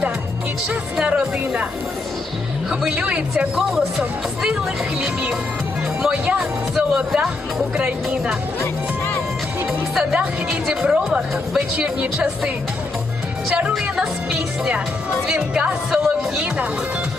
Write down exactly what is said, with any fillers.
і чесна родина. Хвилюється колосом стиглих хлібів моя золота Україна. В садах і дібровах в вечірні часи чарує нас пісня, дзвінка солов'їна.